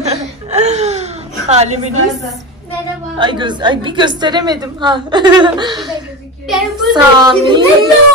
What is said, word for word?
Halimeniz. Merhaba. Ay, göz ay bir gösteremedim ha. Sami.